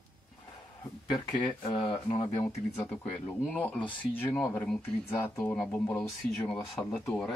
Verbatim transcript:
Perché eh, non abbiamo utilizzato quello? Uno, l'ossigeno, avremmo utilizzato una bombola ossigeno da saldatore,